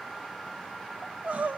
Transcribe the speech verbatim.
Oh.